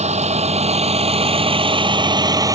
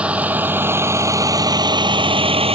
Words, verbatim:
(no speech)